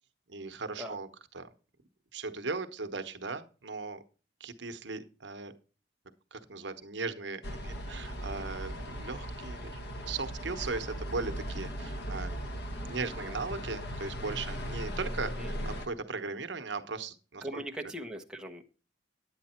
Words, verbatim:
и хорошо Так. как-то все это делать, задачи, да, но какие-то, если, э, как как это называется, нежные, легкие или soft skills, то есть это более такие, а, нежные навыки, то есть больше не только, Мгм. а, какое-то программирование, а просто насколько ты. Коммуникативные, скажем.